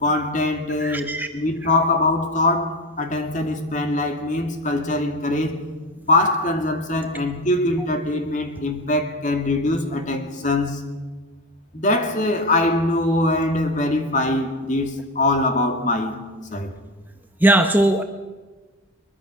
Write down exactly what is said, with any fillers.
content. Uh, we talk about short attention span like memes culture encourage fast consumption and quick entertainment impact can reduce attentions. That's uh, I know and verify this all about my side. Yeah, so